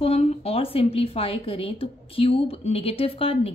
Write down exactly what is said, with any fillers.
को हम और सिंप्लीफाई करें तो क्यूब नेगेटिव का